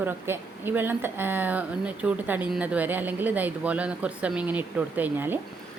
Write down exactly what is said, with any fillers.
ചോറൊക്കെ ഈ വെള്ളം ചൂട് തണിയുന്നത് വരെ അല്ലെങ്കിൽ ഇതാ ഇതുപോലെ ഒന്ന് കുറച്ച് സമയം ഇങ്ങനെ ഇട്ട് കൊടുത്തു കഴിഞ്ഞാൽ